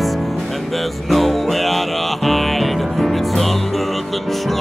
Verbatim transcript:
and there's nowhere to hide. It's under control.